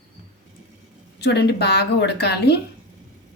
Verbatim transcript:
చూడండి బాగా ఉడకాలి.